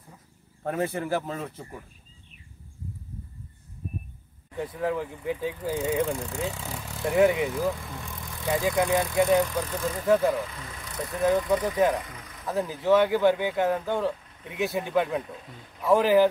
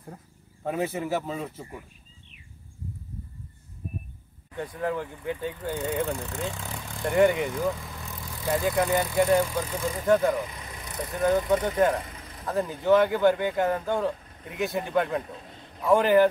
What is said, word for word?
परमेश्वर का मळूर चुक्कोड तहसीलदार भेट हे बंद्री सर्वेर गयु कायदे कानून कड़े बर्त बर्त ಹೇಳ್ತಾರ तहसीलदार बर्त त्यार अद निजವಾಗಿ ಬರಬೇಕಾದಂತವರು इरिगेशन डिपार्टमेंट ಅವರೇ